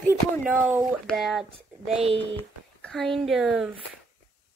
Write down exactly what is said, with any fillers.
people know that they kind of